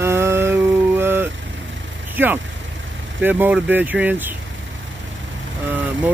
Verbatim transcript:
uh, junk. They have motor bed trans. Uh, motor